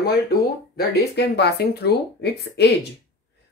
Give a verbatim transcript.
normal to the disk and passing through its edge.